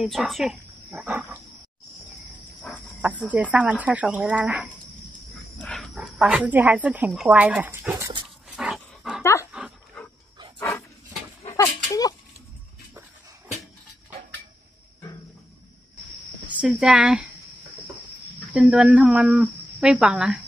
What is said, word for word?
可以出去，保时捷上完厕所回来了，保时捷还是挺乖的。走，快进去。现在墩墩他们喂饱了，